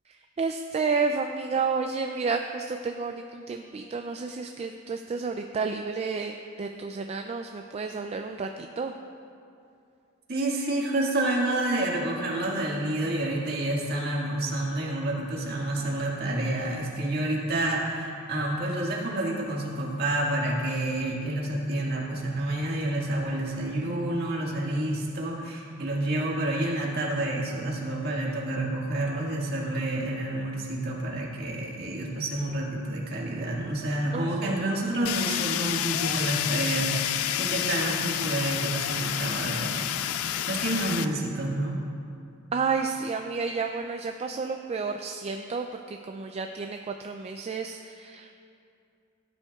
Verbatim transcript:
Este, amiga, oye, mira, justo tengo ahorita un tiempito, no sé si es que tú estés ahorita libre de tus enanos, ¿me puedes hablar un ratito? Sí, sí, justo vengo de recogerlos del nido y ahorita ya están almorzando y en un ratito se van a hacer la tarea. Es que yo ahorita ah, pues los dejo un ratito con su papá para que él los atienda. Pues en la mañana yo les hago el desayuno, los alisto y los llevo, pero ya en la tarde eso, a su papá le toca recogerlos y hacerle el almuercito para que ellos pasen un ratito de calidad, ¿no? O sea, como que entre nosotros nos hacemos muchísimo las tareas. ¿Tú qué tal? ¿Qué podemos hacer el trabajo? Es que no necesito, ¿no? Ay, sí, amiga, ya bueno, ya pasó lo peor, siento, porque como ya tiene cuatro meses,